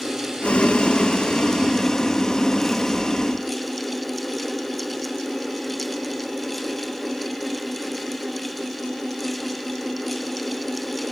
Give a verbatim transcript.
(no speech)